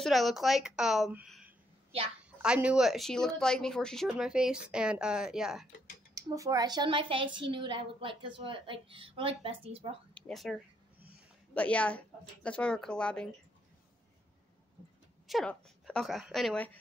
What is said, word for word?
That's what I look like. Um, yeah. I knew what she looked like cool. before she showed my face, and uh, yeah. Before I showed my face, he knew what I looked like, because we're like, we're like besties, bro. Yes, sir. But yeah, that's why we're collabing. Shut up. Okay, anyway.